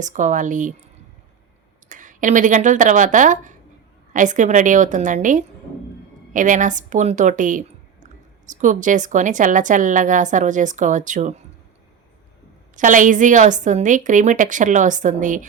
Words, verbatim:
వేసుకోవాలి. ఎనిమిది గంటల తర్వాత ఐస్ క్రీమ్ రెడీ అవుతుందండి. ఏదైనా స్పూన్ తోటి స్కూప్ చేసుకొని చల్ల చల్లగా సర్వ్ చేసుకోవచ్చు. చాలా ఈజీగా వస్తుంది, క్రీమీ టెక్స్చర్లో వస్తుంది.